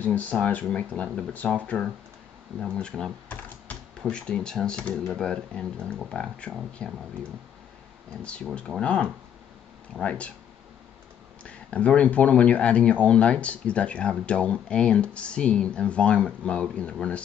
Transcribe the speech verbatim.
Using size, we make the light a little bit softer. And then we're just gonna push the intensity a little bit and then go back to our camera view and see what's going on. All right. And very important when you're adding your own lights is that you have a dome and scene environment mode in the render